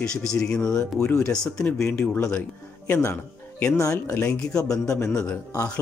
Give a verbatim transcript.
വിശേഷിപ്പിച്ചിരിക്കുന്നത് ഒരു രസത്തിന് വേണ്ടിയുള്ളത് എന്നാണ്. എന്നാൽ ലൈംഗിക ബന്ധം എന്നത് ആഹ്ലാദ